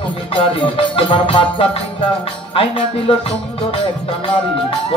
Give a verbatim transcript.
তোমার বাচ্চা পিতা আইনা দিল সুন্দর একটা নারী।